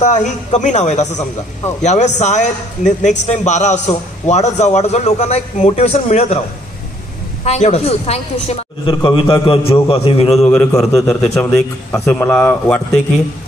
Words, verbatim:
काही कमी नाव आहेत असं समजा. यावेळेस सहा आहेत, नेक्स्ट टाइम बारा असो, वाढत जाऊ वाढत जाऊ, लोकांना एक मोटिवेशन मिळत राहू. Thank you thank you. जर कविता किंवा जोक असे विनोद वगैरे करतोय तर त्याच्यामध्ये एक असं मला वाटते की